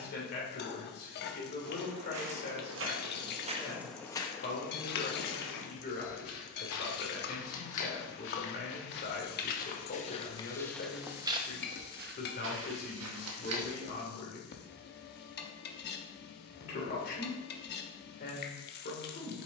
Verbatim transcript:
that afterwards gave the little cry of satisfaction, and, following directions with eager eyes, I saw that a hansom cab, with a man inside which had halted on the other side of the street, was now proceeding slowly onward again. Interruption? And from whom?